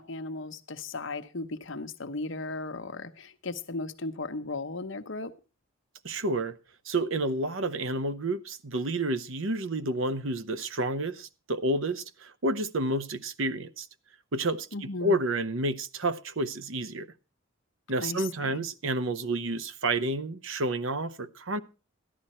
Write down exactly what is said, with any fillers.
animals decide who becomes the leader or gets the most important role in their group? Sure. So, in a lot of animal groups, the leader is usually the one who's the strongest, the oldest, or just the most experienced, which helps keep Hmm. order and makes tough choices easier. Now, I see. sometimes animals will use fighting, showing off, or